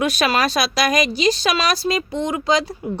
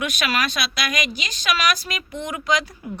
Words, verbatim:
पुरुष समास आता है जिस समास में पूर्व पद